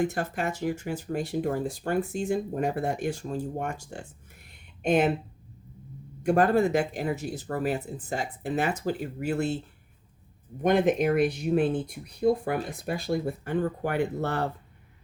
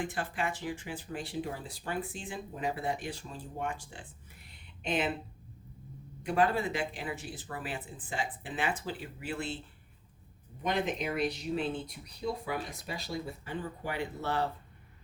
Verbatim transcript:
tough patch in your transformation during the spring season, whenever that is from when you watch this. And the bottom of the deck energy is romance and sex. And that's what it really, one of the areas you may need to heal from, especially with unrequited love